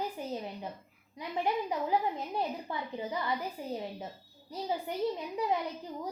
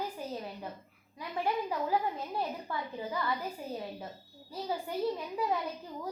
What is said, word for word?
அதை செய்ய வேண்டும். நம்மிடம் இந்த உலகம் என்ன எதிர்பார்க்கிறதோ அதை செய்ய வேண்டும். நீங்கள் செய்யும் எந்த வேலைக்கு